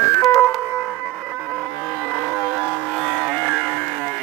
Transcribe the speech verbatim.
(no speech)